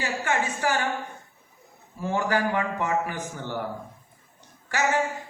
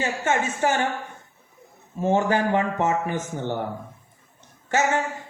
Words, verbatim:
ഇതിനൊക്കെ അടിസ്ഥാനം more than one partners എന്നുള്ളതാണ്. കാരണം